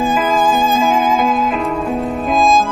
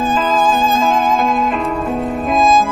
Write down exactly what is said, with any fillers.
(no speech)